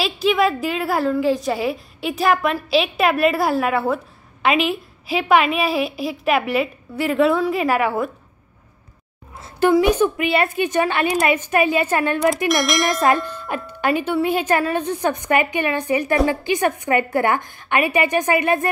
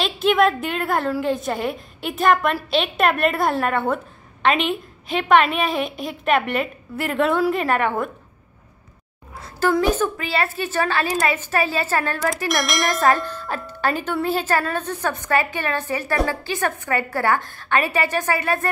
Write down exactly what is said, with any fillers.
एक किंवा दीड घालून घ्यायचे आहे। इथे आपण एक टॅबलेट घालणार आहोत आणि हे पाणी आहे हे टॅबलेट विरघळवून घेणार आहोत। तुम्ही सुप्रियाज किचन आणि लाईफस्टाईल या चॅनलवरती नवीन असाल आणि तुम्ही हे चॅनल अजून सबस्क्राइब केलं नसेल तर नक्की सबस्क्राइब करा आणि त्याच्या साइडला जे